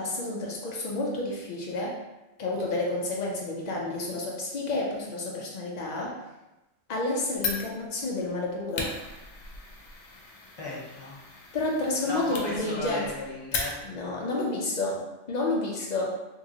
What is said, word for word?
passato un trascorso molto difficile, che ha avuto delle conseguenze inevitabili sulla sua psiche e poi sulla sua personalità, all'essere l'incarnazione del male puro. Bello. Però ha trasformato in intelligenza. No, non l'ho visto, non l'ho visto.